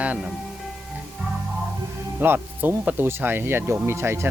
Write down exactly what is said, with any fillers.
รอดซุ้มประตูชัยให้ญาติโยมมีชัยชนะ